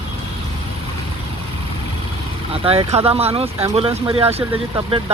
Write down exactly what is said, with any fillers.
आता एखादा माणूस ॲम्ब्युलन्समध्ये असेल, त्याची तब्येत